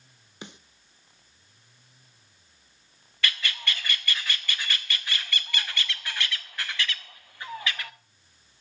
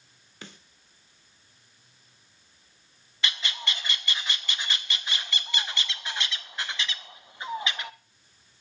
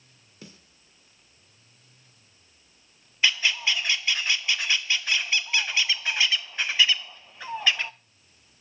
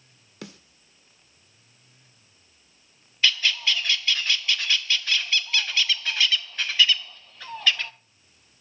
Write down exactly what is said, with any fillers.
(no speech)